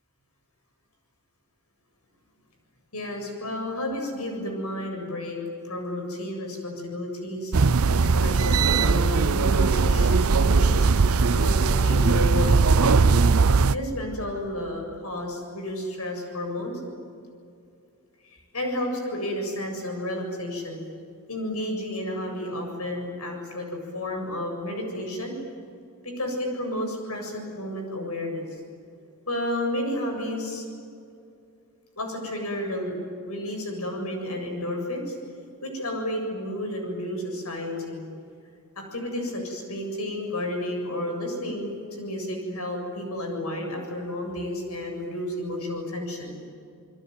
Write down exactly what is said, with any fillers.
Yes, well, hobbies give the mind a break from routine responsibilities and pressure. Hobbies encourage reflection, play, and growth. This mental uh, pause reduces stress hormones and helps create a sense of relaxation. Engaging in a hobby often acts like a form of meditation because it promotes present moment awareness. Well, many hobbies also trigger the release of dopamine and endorphins, which elevate mood and reduce anxiety. Activities such as painting, gardening, or listening to music help people unwind after long days and reduce emotional tension.